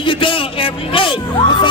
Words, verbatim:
You down every day.